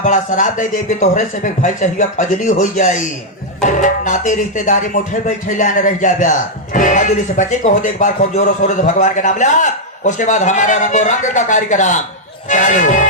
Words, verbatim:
बड़ा शराब दे दे के तोहरे से भाई चाहिए खजली हो जाई नाते रिश्तेदारी मुठे बैठे लाने रह जाबे खजली से बचे को हो एक बार खूब जोरों शोरों से भगवान के नाम ला उसके बाद हमारा रंगो रंग का कार्यक्रम चालू।